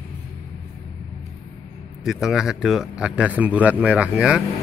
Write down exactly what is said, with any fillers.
Di tengah ada, ada semburat merahnya.